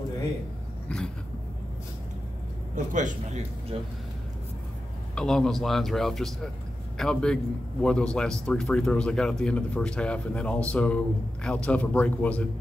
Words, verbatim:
Go ahead. Another question right here, Joe. Along those lines, Ralph, just how big were those last three free throws they got at the end of the first half, and then also how tough a break was it